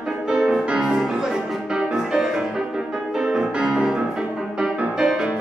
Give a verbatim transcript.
(no speech)